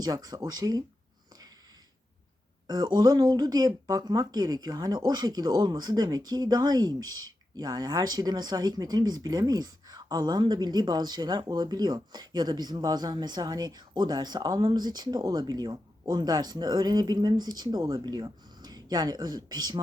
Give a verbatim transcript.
olmayacaksa o şeyin e, olan oldu diye bakmak gerekiyor. Hani o şekilde olması demek ki daha iyiymiş. Yani her şeyde mesela hikmetini biz bilemeyiz. Allah'ın da bildiği bazı şeyler olabiliyor. Ya da bizim bazen mesela hani o dersi almamız için de olabiliyor. Onun dersini öğrenebilmemiz için de olabiliyor. Yani pişman